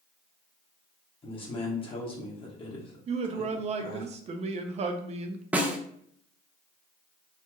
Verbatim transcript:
And this man tells me that it is. You would run like this to me and hug me and